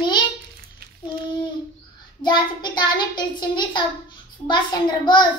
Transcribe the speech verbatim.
జాతి పిత అని పిలిచింది సుభాష్ చంద్రబోస్.